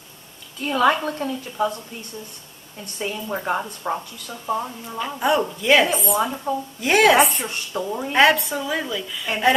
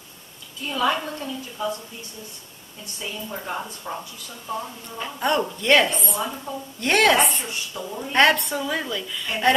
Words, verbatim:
Do you like looking at your puzzle pieces and seeing where God has brought you so far in your life? Oh, yes. Isn't it wonderful? Yes. That's your story. Absolutely. And, and